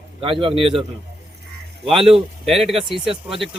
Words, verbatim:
గాజువాక నియోజకవర్గం. వాళ్ళు డైరెక్ట్గా సీసీఎస్ ప్రాజెక్టు